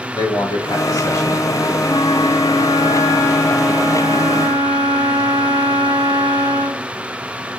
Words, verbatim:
They wandered that discussion.